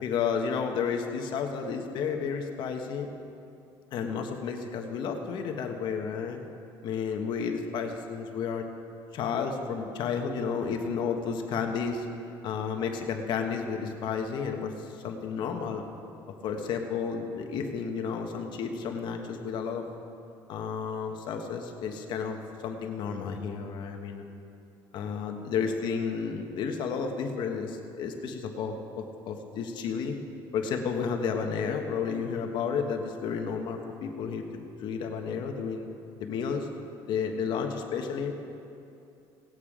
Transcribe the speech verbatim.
because you know there is this sauce that is very very spicy, and most of Mexicans we love to eat it that way, right? I mean, we eat spicy since we are childs from childhood, you know, eating all those candies, uh, Mexican candies with spicy, and it was something normal. Uh, For example, the eating, you know, some chips, some nachos with a lot of uh, sauces is kind of something normal here, right? I mean, uh, there's thing, there's a lot of different s- species of, of, of this chili. For example, we have the habanero. Probably you hear about it. That is very normal for people here to, to eat habanero during the meals, the, the lunch especially.